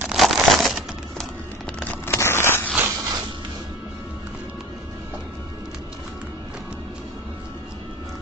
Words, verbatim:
(no speech)